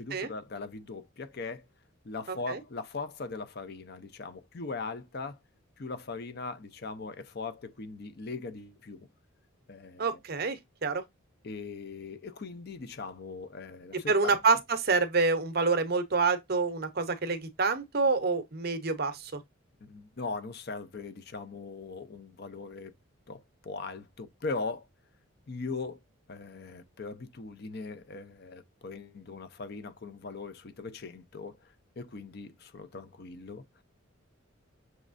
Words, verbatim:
Sì. da dalla V doppia che è la for Okay. la forza della farina, diciamo. Più è alta, più la farina, diciamo, è forte, quindi lega di più. Ehm Okay, chiaro. e e quindi diciamo, ehm, la E per una sostanza pasta serve un valore molto alto, una cosa che leghi tanto o medio basso? Mhmm, no, non serve diciamo un valore troppo alto, però io, ehm, per abitudine, ehm, prendo una farina con un valore sui trecento e quindi sono tranquillo.